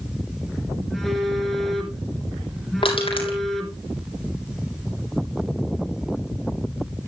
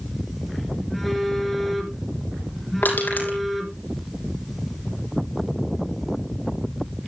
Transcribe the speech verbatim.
(no speech)